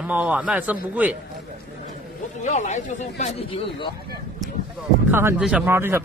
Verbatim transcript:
猫啊，卖的真不贵。我主要来就是卖这几个鹅。看看你这小猫，这小。